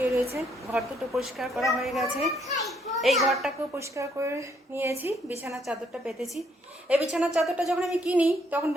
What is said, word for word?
রয়েছে। ঘর দুটো পরিষ্কার করা হয়ে গেছে, এই ঘরটাকেও পরিষ্কার করে নিয়েছি, বিছানার চাদরটা পেতেছি। এই বিছানার চাদরটা যখন আমি কিনি তখন